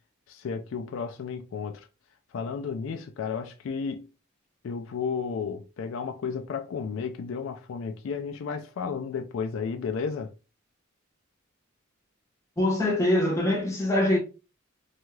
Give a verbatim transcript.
ser aqui o próximo encontro. Falando nisso, cara, eu acho que eu vou pegar uma coisa para comer, que deu uma fome aqui, e a gente vai se falando depois aí, beleza? Com certeza, eu também preciso ajeitar